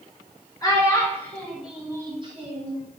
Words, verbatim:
I actually need to